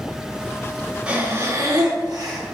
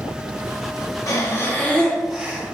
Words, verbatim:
(no speech)